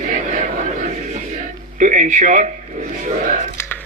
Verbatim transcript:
to ensure